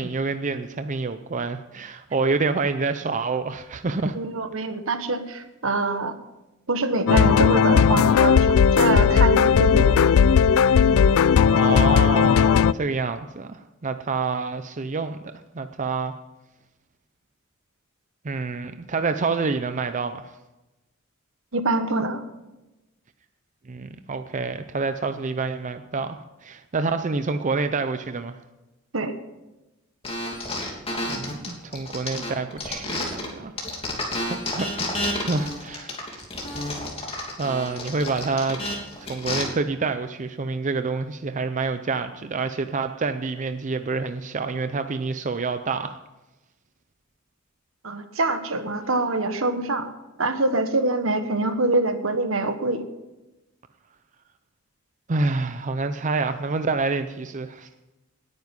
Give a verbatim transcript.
又跟电子产品有关，我有点怀疑你在耍我。没有没有，但是呃，不是每个人都能画的，就是这看你。哦，这个样子啊，那它是用的，那它，嗯，它在超市里能买到吗？一般不能。嗯，OK，它在超市里一般也买不到。那它是你从国内带过去的吗？对。从国内带过去的。呃，你会把它从国内特地带过去，说明这个东西还是蛮有价值的，而且它占地面积也不是很小，因为它比你手要大。啊，价值嘛，倒也说不上，但是在这边买肯定会比在国内买要贵。唉，好难猜啊，能不能再来点提示？